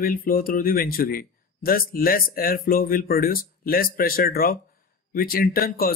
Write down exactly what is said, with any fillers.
will flow through the venturi. Thus, less airflow will produce less pressure drop, which in turn causes